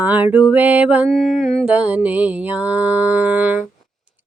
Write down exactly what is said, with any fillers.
ಮಾಡುವೆ ವಂದನೆಯ.